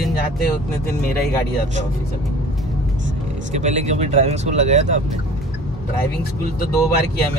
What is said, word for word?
दिन जाते हैं उतने दिन मेरा ही गाड़ी जाता है ऑफिस अभी। इसके पहले कभी ड्राइविंग स्कूल लगाया था आपने? ड्राइविंग स्कूल तो दो बार किया मैं।